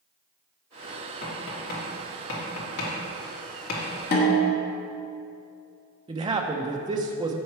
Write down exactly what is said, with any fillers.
It happened that this was